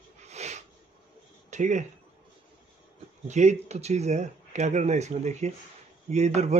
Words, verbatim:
ठीक है, ये तो चीज़ है। क्या करना है इसमें, देखिए ये इधर